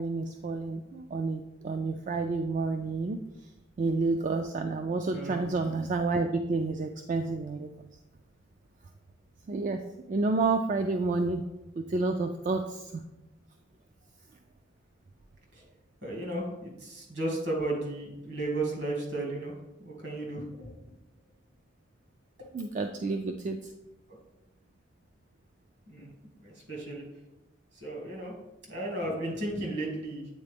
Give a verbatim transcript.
rain is falling on a on a Friday morning in Lagos, and I'm also trying to understand why everything is expensive in Lagos. So yes, a normal Friday morning with a lot of thoughts. Uh, you know, it's just about the Lagos lifestyle. You know, what can you do? You got to live with it. Mm, especially. So you know, I don't know. I've been thinking lately.